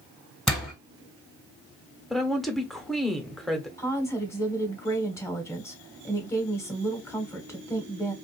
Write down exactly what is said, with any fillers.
But I want to be queen, cried the... Hans had exhibited great intelligence, and it gave me some little comfort to think Ben